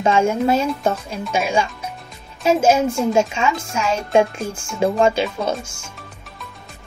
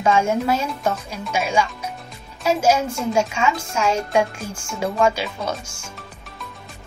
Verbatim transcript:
Balonmaya-Tok and Tarlac, and ends in the campsite that leads to the waterfalls.